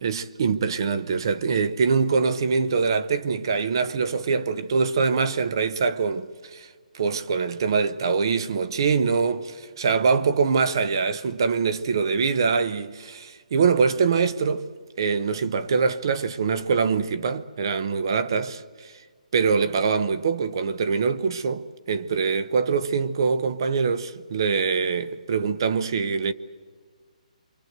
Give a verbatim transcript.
Es impresionante, o sea, t- eh, tiene un conocimiento de la técnica y una filosofía, porque todo esto además se enraiza con, pues, con el tema del taoísmo chino, o sea, va un poco más allá, es un, también un estilo de vida y, y bueno, pues este maestro eh, nos impartía las clases en una escuela municipal, eran muy baratas, pero le pagaban muy poco y cuando terminó el curso, entre cuatro o cinco compañeros le preguntamos si le